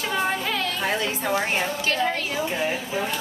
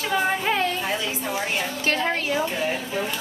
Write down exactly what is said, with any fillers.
Hey. Hi, ladies. How are you? Good. How are you? Good.